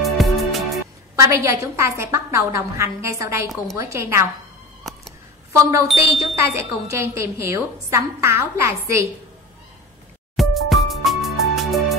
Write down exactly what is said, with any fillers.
Và bây giờ chúng ta sẽ bắt đầu đồng hành ngay sau đây cùng với Trang nào. Phần đầu tiên chúng ta sẽ cùng Trang tìm hiểu sắm táo là gì.